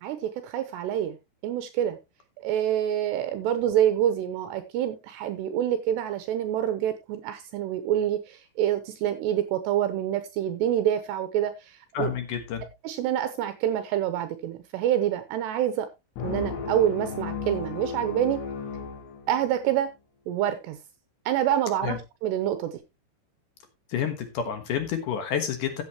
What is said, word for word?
عادي هي كانت خايفة عليّا، إيه المشكلة؟ آآ برضه زي جوزي، ما هو أكيد ح بيقول لي كده علشان المرّة الجاية تكون أحسن ويقول لي آآ تسلم إيدِك وأطوّر من نَفْسي، يدّيني دافع وكده، م ما فاهمِك جدًا. يحبش إن أنا أسمع الكلمة الحلوة بعد كده، فهي دي بقى، أنا عايزة إن أنا أول ما أسمع كلمة مش عاجباني أهدى كده وأركز، أنا بقى ما باعرفش فهمت أعمل النقطة دي. فهمتِك طبعًا، فهمتِك وحاسس جدًا